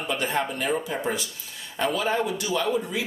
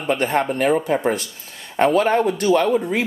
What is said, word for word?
but the habanero peppers. And what I would do, I would re